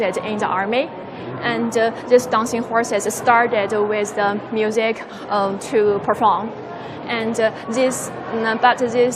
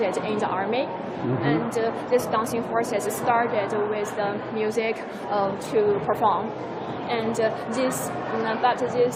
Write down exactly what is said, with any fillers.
in the army. Mm-hmm. And uh, these dancing horses started with the music um, to perform. And uh, this, but this